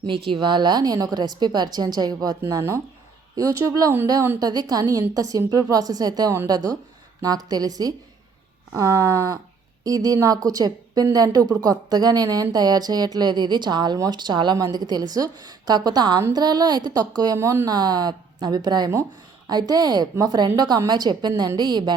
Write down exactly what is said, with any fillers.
మీకు ఇవాళ నేను ఒక రెసిపీ పరిచయం చేయబోతున్నాను. యూట్యూబ్లో ఉండే ఉంటుంది, కానీ ఇంత సింపుల్ ప్రాసెస్ అయితే ఉండదు నాకు తెలిసి. ఇది నాకు చెప్పింది అంటే ఇప్పుడు కొత్తగా నేనేం తయారు చేయట్లేదు. ఇది ఆల్మోస్ట్ చాలామందికి తెలుసు, కాకపోతే ఆంధ్రాలో అయితే తక్కువేమో నా అభిప్రాయము. అయితే మా ఫ్రెండ్ ఒక అమ్మాయి చెప్పిందండి, ఈ